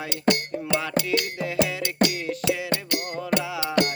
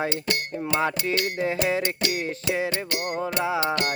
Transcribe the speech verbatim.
মাটির দেহের কিসের বড়াই।